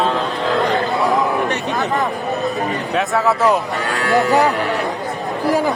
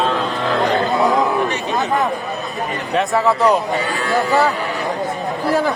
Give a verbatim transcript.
বেচা কত?